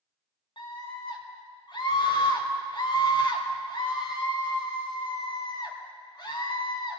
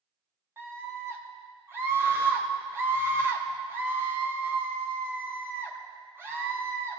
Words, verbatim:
(no speech)